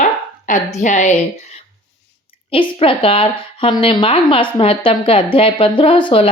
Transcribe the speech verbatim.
अध्याय। इस प्रकार हमने माघ मास महात्म का अध्याय पंद्रह सोलह